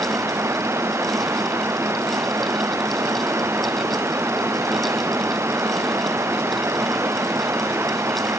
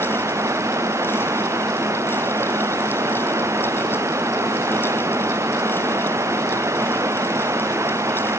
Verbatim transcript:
(no speech)